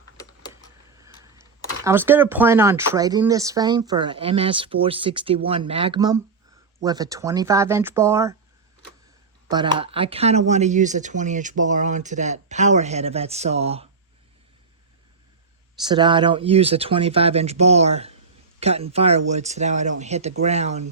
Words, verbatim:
I was going to plan on trading this frame for an M S four sixty-one Magnum with a twenty-five inch bar. But uh, I kind of want to use a twenty inch bar onto that power head of that saw, so that I don't use a twenty-five inch bar cutting firewood, so that I don't hit the ground